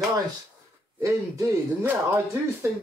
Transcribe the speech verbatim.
Nice indeed. And yeah, I do think